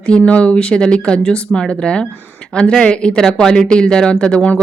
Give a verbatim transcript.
ತಿನ್ನೋ ವಿಷಯದಲ್ಲಿ ಕಂಜೂಸ್ ಮಾಡಿದ್ರೆ ಅಂದ್ರೆ ಈ ತರ ಕ್ವಾಲಿಟಿ ಇಲ್ದೇ ಇರೋಂಥದ್ದು